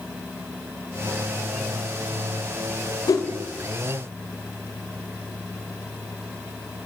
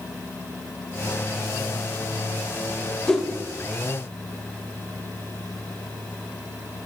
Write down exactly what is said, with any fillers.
(no speech)